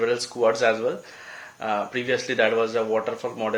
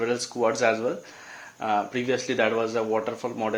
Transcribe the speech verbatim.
several squads as well. Uh, previously that was a waterfall model